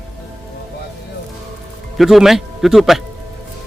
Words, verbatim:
จุดทูบไหมจุดทูบไป